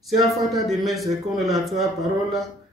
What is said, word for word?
C'est afin d'aimer ce qu'on la tua parola